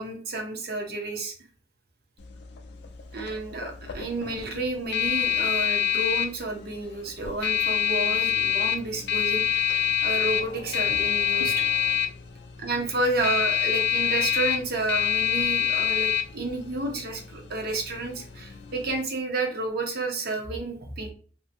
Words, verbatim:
some surgeries. And uh, in military, many uh, drones are being used. One for bomb, bomb disposal, uh, robotics are being used. And for uh, like in restaurants, uh, many uh, like in huge rest- uh, restaurants, we can see that robots are serving people